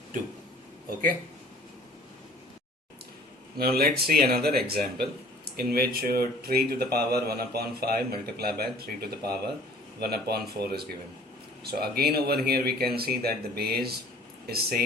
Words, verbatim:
two. Okay. Now let's see another example in which uh, three to the power one upon five multiplied by three to the power one upon four is given. So again over here we can see that the base is same.